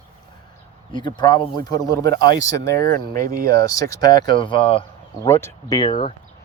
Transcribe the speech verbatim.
You could probably put a little bit of ice in there and maybe a six-pack of uh, root beer